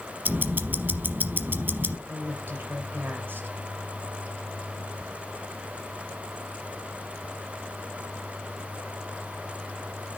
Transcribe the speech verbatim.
and lift it like that.